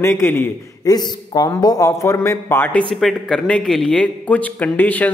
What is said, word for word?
के लिए, इस कॉम्बो ऑफर में पार्टिसिपेट करने के लिए कुछ कंडीशन